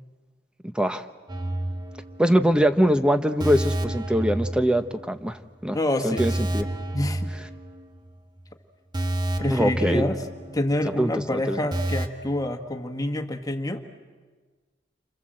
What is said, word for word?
Buah. Pues me pondría como unos guantes gruesos, pues en teoría no estaría tocando. Bueno, no, no, no sí. tiene sentido. ¿Preferirías okay. tener una pareja que actúa como niño pequeño